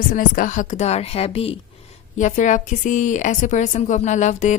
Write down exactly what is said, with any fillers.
person इसका हकदार है भी, या फिर आप किसी ऐसे पर्सन को अपना लव दे